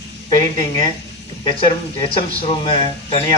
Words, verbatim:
painting, HM HMs room தனியாக